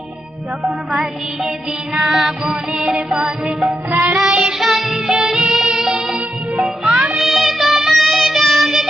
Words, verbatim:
যখন বাজিয়ে বিনা বনের পথে বেড়াই সঞ্জলি, আমি তোমায় ডাকছি